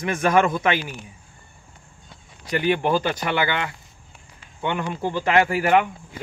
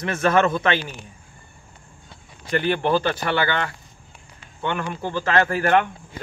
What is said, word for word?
इसमें जहर होता ही नहीं है। चलिए बहुत अच्छा लगा। कौन हमको बताया था? इधर आओ।